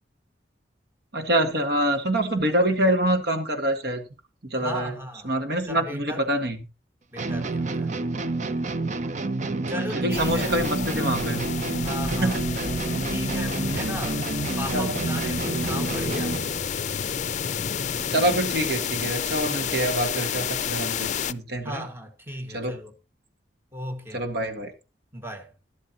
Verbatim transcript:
अच्छा अच्छा, हाँ सुना, उसका बेटा भी शायद वहाँ काम कर रहा है, शायद चला रहा हाँ है, हाँ, सुना था मैंने, उसका सुना था, मुझे बेटा पता भी नहीं। बेटा भी है उसका। चलो लेकिन ठीक है। समोसे का भी मस्त थे वहाँ पे। हाँ हाँ, ठीक है, मुझे ना पापा बुला रहे, कुछ काम पड़ गया। चलो फिर ठीक है, ठीक है, अच्छा, और मिलते हैं, बात करके अच्छा लगा मुझे, मिलते हैं हाँ फिर। हाँ ठीक है, चलो। चलो। ओके चलो, ओके। Bye bye. बाय।